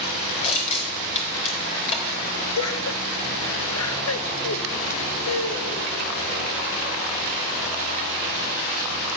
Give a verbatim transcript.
(no speech)